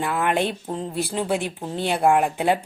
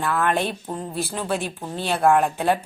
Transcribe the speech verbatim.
நாளை புன் விஷ்ணுபதி புண்ணிய காலத்தில்